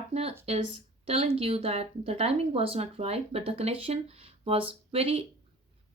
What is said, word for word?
partner is telling you that the timing was not right, but the connection was very